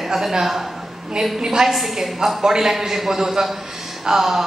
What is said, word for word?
ಅದನ್ನು ನಿಭಾಯಿಸಲಿಕ್ಕೆ body language ಇರ್ಬೋದು ಅಥವಾ